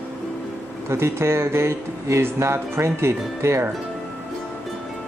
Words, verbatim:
The detail date is not printed there.